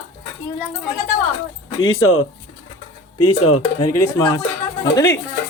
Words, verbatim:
Piso. Piso. Merry Christmas. Madali!